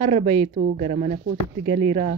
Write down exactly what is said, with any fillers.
har'a bayeetu gara mana kootitti galeera